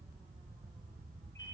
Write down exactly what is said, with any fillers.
(no speech)